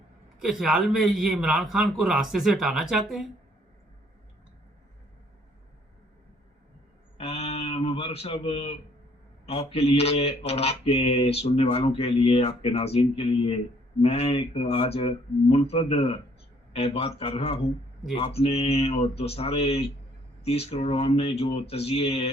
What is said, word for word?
के ख्याल में ये इमरान खान को रास्ते से हटाना चाहते हैं? मुबारक साहब, आपके लिए और आपके सुनने वालों के लिए, आपके नाज़रीन के लिए मैं एक आज मुनफरद बात कर रहा हूँ। आपने और तो सारे तीस करोड़ आवाम ने जो तजिए